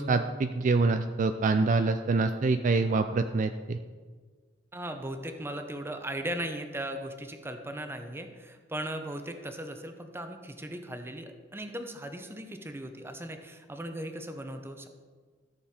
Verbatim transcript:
सात्विक जेवण असतं. कांदा, लसूण असंही काही वापरत नाहीत ते. हां, बहुतेक मला तेवढं आयडिया नाहीये, त्या गोष्टीची कल्पना नाहीये. पण अ, बहुतेक तसंच असेल. फक्त आम्ही खिचडी खाल्लेली आणि एकदम साधी-सुधी खिचडी होती. असं नाही, आपण घरी कसं बनवतो